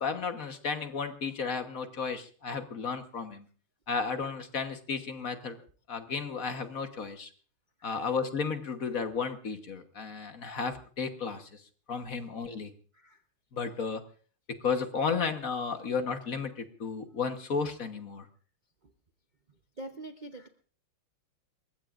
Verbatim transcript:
If I'm not understanding one teacher, I have no choice. I have to learn from him. I, I don't understand his teaching method. Again, I have no choice. Uh, I was limited to that one teacher and I have to take classes from him only. But uh, because of online now, you're not limited to one source anymore. Definitely, that